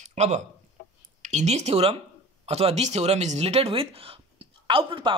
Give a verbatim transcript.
अब in this theorem अथवा this theorem is related with output power